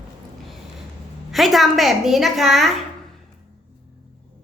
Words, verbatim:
ให้ทำแบบนี้นะคะ